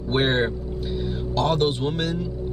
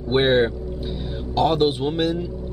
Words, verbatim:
where all those women